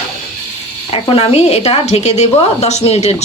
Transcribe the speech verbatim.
এখন আমি এটা ঢেকে দেব দশ মিনিটের